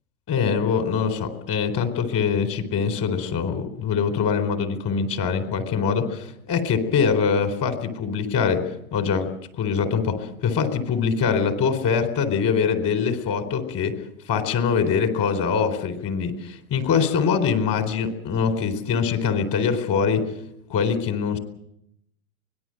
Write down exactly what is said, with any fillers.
Eh, boh, non lo so, è tanto che ci penso, adesso volevo trovare il modo di cominciare in qualche modo, è che per eh, farti pubblicare, ho già curiosato un po', per farti pubblicare la tua offerta devi avere delle foto che facciano vedere cosa offri, quindi in questo modo immagino che stiano cercando di tagliare fuori quelli che non